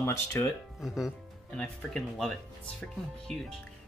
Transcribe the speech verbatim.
much to it, mm-hmm. and I freaking love it. It's freaking huge.